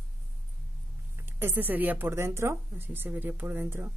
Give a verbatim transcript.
Este sería por dentro, así se vería por dentro.